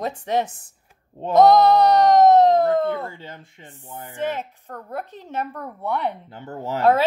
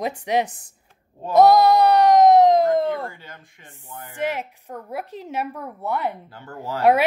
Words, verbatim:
What's this? Whoa! Oh, Rookie Redemption wire. Sick for rookie number one. Number one. All right.